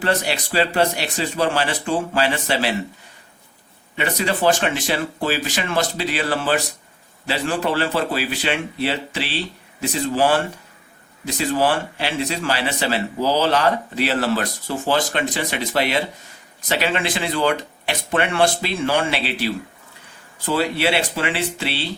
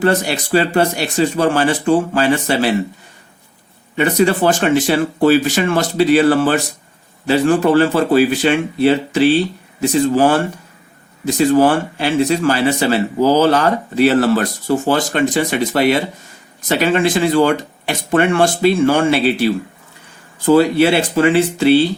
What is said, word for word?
plus x square plus x raised to the power minus two minus seven. Let us see the first condition. Coefficient must be real numbers. There is no problem for coefficient. Here three, this is one, this is one, and this is minus seven. All are real numbers. So first condition satisfy here. Second condition is what? Exponent must be non-negative. So here exponent is three,